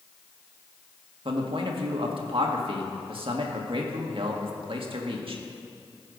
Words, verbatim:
From the point of view of topography, the summit of Grey Poop Hill is the place to reach.